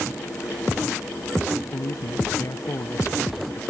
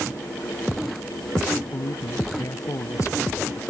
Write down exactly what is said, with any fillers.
Pollution is therefore restricted.